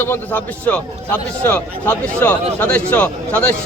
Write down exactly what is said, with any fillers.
ছাব্বিশশো ছাব্বিশশো ছাব্বিশশো সাতাইশশো সাতাইশশো